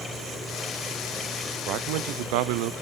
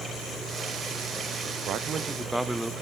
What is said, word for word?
Fragments of the Babylon